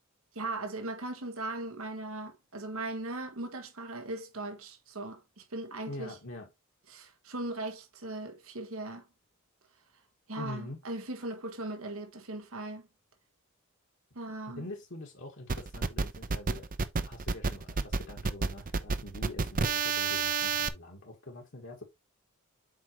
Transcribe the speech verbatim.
Ja, also man kann schon sagen, meine, also meine Muttersprache ist Deutsch. So, ich bin Ja, eigentlich ja. schon recht äh, viel hier, ja, Mhm. also viel von der Kultur miterlebt, auf jeden Fall. Ja, Findest du das auch interessant, beziehungsweise hast du dir schon mal etwas Gedanken darüber nachgedacht, wie es wäre, wenn du in einem anderen Land aufgewachsen wärst?